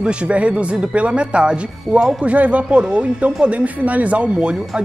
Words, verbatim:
estiver reduzido pela metade, o álcool já evaporou, então podemos finalizar o molho